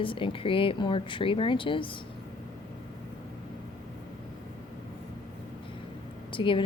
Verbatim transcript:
and create more tree branches to give it